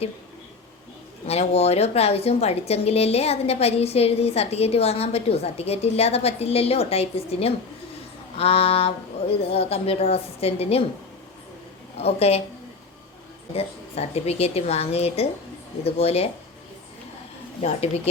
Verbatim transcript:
അങ്ങനെ ഓരോ പ്രാവശ്യവും പഠിച്ചെങ്കിലല്ലേ അതിൻ്റെ പരീക്ഷ എഴുതി സർട്ടിഫിക്കറ്റ് വാങ്ങാൻ പറ്റൂ. സർട്ടിഫിക്കറ്റ് ഇല്ലാതെ പറ്റില്ലല്ലോ ടൈപ്പിസ്റ്റിനും കമ്പ്യൂട്ടർ അസിസ്റ്റൻറ്റിനും ഒക്കെ. സർട്ടിഫിക്കറ്റ് വാങ്ങിയിട്ട് ഇതുപോലെ നോട്ടിഫിക്കേഷൻ